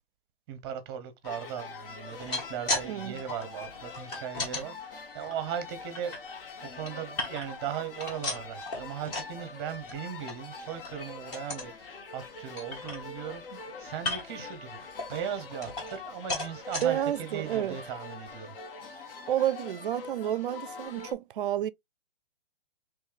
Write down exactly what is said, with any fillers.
İmparatorluklarda, medeniyetlerde Hmm. yeri var bu Atlas'ın hikayeleri var. Ya o Haltepe'de bu konuda yani daha oralar araştırdım. Ama Haltepe'nin ben benim bildiğim soykırıma uğrayan bir at türü olduğunu biliyorum. Sendeki şudur. Beyaz bir attır ama cinsi Halteke Beyazdı, değildir evet. diye tahmin ediyorum. Olabilir. Zaten normalde sanırım çok pahalı